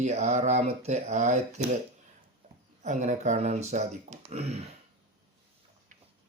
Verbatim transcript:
ഈ ആറാമത്തെ ആയത്തിൽ അങ്ങനെ കാണാൻ സാധിക്കും.